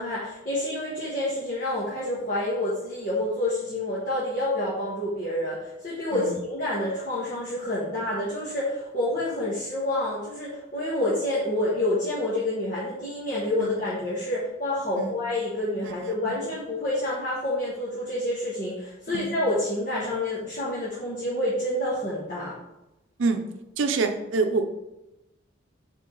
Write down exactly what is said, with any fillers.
也是因为这件事情让我开始怀疑我自己以后做事情，我到底要不要帮助别人，所以对我嗯情感的创伤是很大的，就是我会很失望，就是我因为我见我有见过这个女孩子，第一面给我的感觉是哇，好嗯乖一个女孩子，完全不会像她后面做出这些事情，所以在我情感上面上面的冲击会真的很大。嗯，就是呃，我